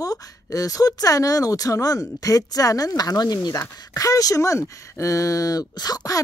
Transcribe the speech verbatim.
소자는 오천 원, 대자는 만 원입니다. 칼슘은 어, 석화